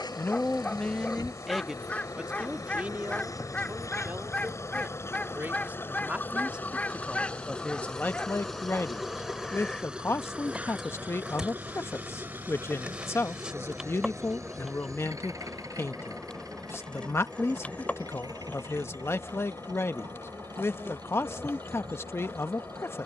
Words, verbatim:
An old man in agony was in a genial hotel which breaks the motley spectacle of his lifelike writing, with the costly tapestry of a preface, which in itself is a beautiful and romantic painting. The motley spectacle of his lifelike writing, with the costly tapestry of a preface,